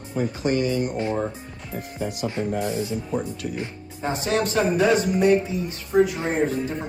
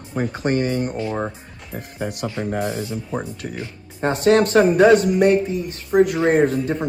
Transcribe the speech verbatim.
when cleaning, or if that's something that is important to you. Now, Samsung does make these refrigerators in different